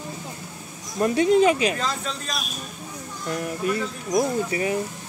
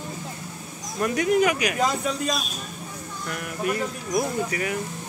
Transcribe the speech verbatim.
मंदिर नहीं जाके यहाँ चल दिया। हाँ वो पूछ रहे हैं।